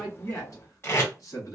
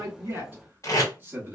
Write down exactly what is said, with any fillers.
Yet, said the